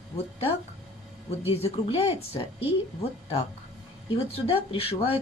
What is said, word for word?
вот так, вот здесь закругляется, и вот так. И вот сюда пришивают